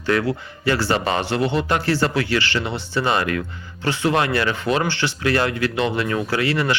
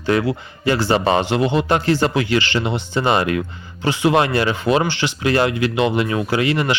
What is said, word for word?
як за базового, так і за погіршеного сценарію, просування реформ, що сприяють відновленню України на